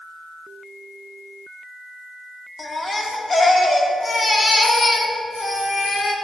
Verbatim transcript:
(no speech)